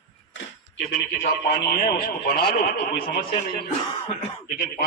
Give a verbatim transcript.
कि बेनिफिट पानी है उसको बना लो तो कोई समस्या नहीं, लेकिन